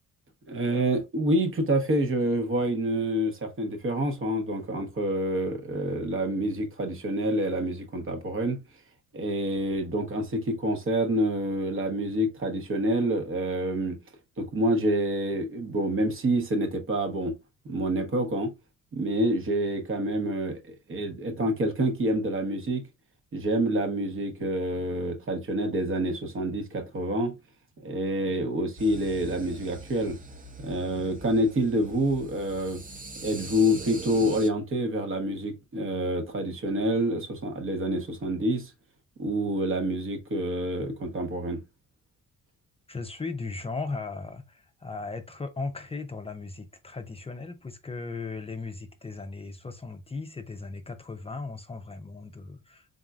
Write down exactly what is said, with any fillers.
Heu, oui, tout à fait, je vois une certaine différence, hein, donc entre, heu heu, la musique traditionnelle et la musique contemporaine. Et donc en ce qui concerne, heu, la musique traditionnelle, hem, donc moi j'ai bon, même si ce n'était pas, bon, mon époque, hein, mais j'ai quand même, heu, é étant quelqu'un qui aime de la musique, j'aime la musique, heu, traditionnelle des années soixante-dix quatre-vingts et aussi les la musique actuelle. Heu, qu'en est-il de vous? Heu, êtes-vous plutôt orienté vers la musique, heu, traditionnelle, soixan les années soixante-dix ou la musique, heu, contemporaine? Je suis du genre à, à être ancré dans la musique traditionnelle puisque les musiques des années soixante-dix et des années quatre-vingts, on sent vraiment de,